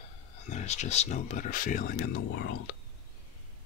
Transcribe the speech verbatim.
There's just no better feeling in the world